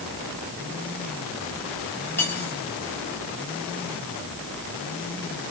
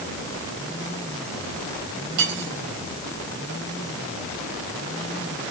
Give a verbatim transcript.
(no speech)